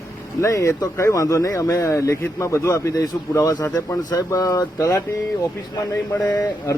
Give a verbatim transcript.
નહીં, એ તો કઈ વાંધો નહીં, અમે લેખિતમાં બધું આપી દઈશું પુરાવા સાથે. પણ સાહેબ તલાટી ઓફિસમાં નહીં મળે